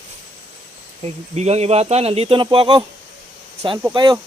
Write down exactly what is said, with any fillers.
Kay Bigang Ibata, nandito na po ako. Saan po kayo?